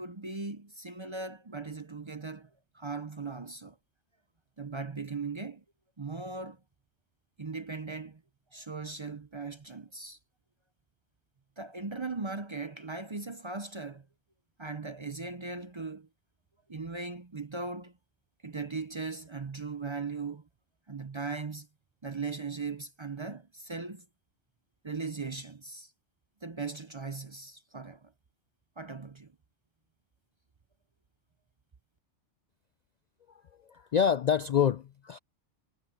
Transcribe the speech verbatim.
would be similar but is together harmful also. The bird becoming a more independent social patrons. The internal market life is a faster and the essential to inveighing without it the teachers and true value and the times, the relationships and the self realizations. The best choices forever. What about you? Yeah, that's good.